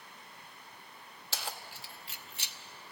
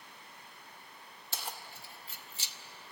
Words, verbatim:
(no speech)